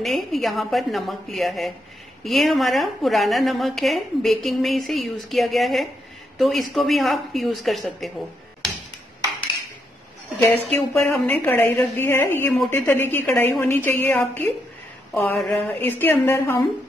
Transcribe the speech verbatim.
ने यहाँ पर नमक लिया है। ये हमारा पुराना नमक है, बेकिंग में इसे यूज किया गया है, तो इसको भी आप यूज कर सकते हो। गैस के ऊपर हमने कढ़ाई रख दी है। ये मोटे तले की कढ़ाई होनी चाहिए आपकी, और इसके अंदर हम